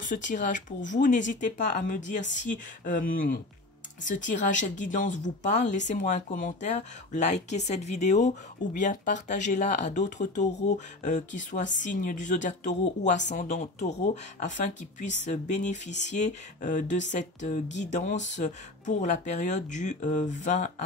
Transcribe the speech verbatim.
ce tirage pour vous. N'hésitez pas à me dire si euh, ce tirage, cette guidance vous parle. Laissez-moi un commentaire, likez cette vidéo ou bien partagez-la à d'autres taureaux euh, qui soient signes du zodiaque taureau ou ascendant taureau afin qu'ils puissent bénéficier euh, de cette guidance pour la période du euh, vingt